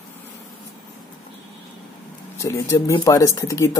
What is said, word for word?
चलिए, जब भी पारिस्थितिकी